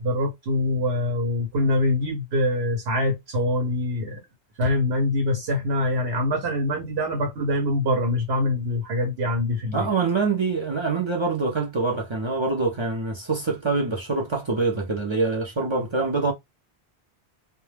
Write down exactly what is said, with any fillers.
جربته و- وكنا بنجيب آه، ساعات صواني، آه، فاهم، مندي. بس احنا يعني عامة المندي ده انا باكله دايما بره، مش بعمل الحاجات دي عندي في اه، البيت. هو المندي، لا المندي ده برضه اكلته بره، كان هو برضه كان الصوص بتاعه يبقى الشوربه بتاعته بيضه كده، اللي هي شوربه بتاعت بيضه